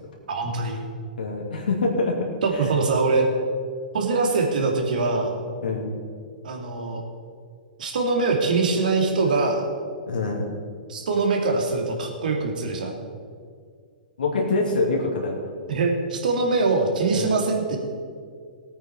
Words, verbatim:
あ、本当に。うん。ちょっとそのさ、俺、こじらせてた時は、うん。あの、人の目を気にしない人が、うん。人の目からするとかっこよく映るじゃん。もう一回言ってね、ちょっとよくわかんなかった。え、人の目を気にしまうん。せんって